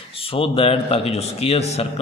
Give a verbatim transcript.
so that ताकि जो square circle